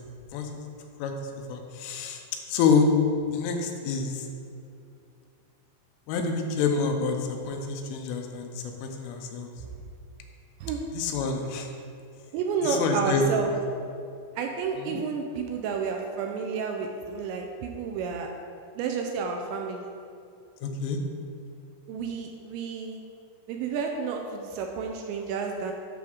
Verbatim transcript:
What's practice so far? So the next is, why do we care more about disappointing strangers than disappointing ourselves? This one, Even this one not is like, ourselves. I think even people that we are familiar with, like people we are, let's just say our family, okay, we we we prefer not to disappoint strangers than